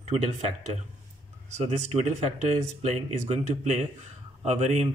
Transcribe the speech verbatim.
twiddle factor. So this twiddle factor is playing is going to play a very